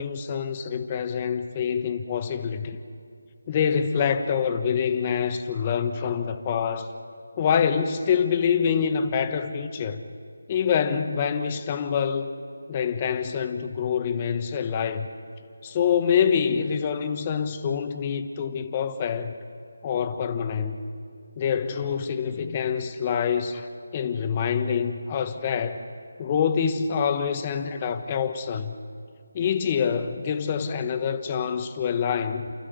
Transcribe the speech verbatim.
Illusions represent faith in possibility. They reflect our willingness to learn from the past while still believing in a better future. Even when we stumble, the intention to grow remains alive. So maybe resolutions don't need to be perfect or permanent. Their true significance lies in reminding us that growth is always an adapt- option. Each year gives us another chance to align